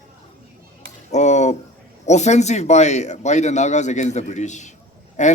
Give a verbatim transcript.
uh, offensive by by the Nagas against the British.